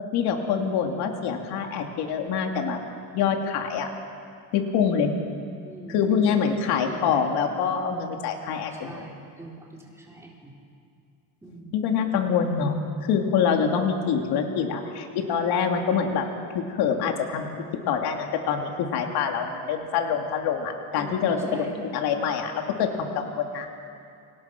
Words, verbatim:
มีแต่คนบ่นว่าเสียค่าแอดเยอะมากแต่แบบยอดขายอ่ะไม่พุ่งเลย คือพูดง่ายเหมือนขายของแล้วก็เอาเงินไปจ่ายค่าแอด ใช่เออเอาไปจ่ายค่าแอดอืมนี่ก็น่ากังวลเนาะคือคนเราจะต้องมีกี่ธุรกิจอะอีตอนแรกมันก็เหมือนแบบคือเขิมอาจจะทำธุรกิจต่อได้นะแต่ตอนนี้คือสายป่านเรามันเริ่มสั้นลงสั้นลงอะการที่จะเราจะไปลงทุนอะไรใหม่อะเราก็เกิดความกังวลนะ